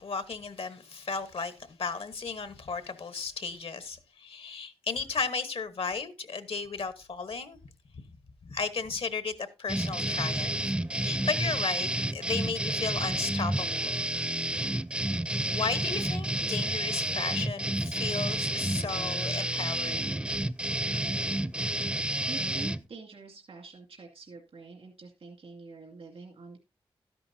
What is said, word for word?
Walking in them felt like balancing on portable stages. Anytime I survived a day without falling, I considered it a personal triumph. But you're right, they made me feel unstoppable. Why do you think dangerous fashion feels so empowering? I think dangerous fashion tricks your brain into thinking you're living on